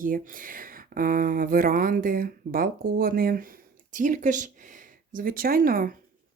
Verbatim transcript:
є веранди, балкони. Тільки ж, звичайно,